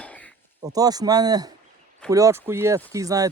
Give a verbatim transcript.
Отож, в мене в кульочку є такий, знаєте,